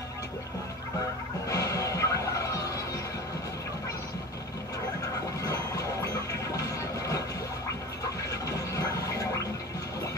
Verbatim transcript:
(no speech)